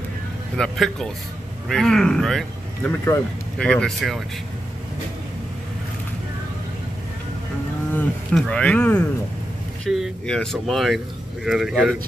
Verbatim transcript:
And the pickles. Amazing, mm. right? Let me try it. Gotta get this sandwich. Mm. Right? Mm. Yeah, so mine, I gotta get it.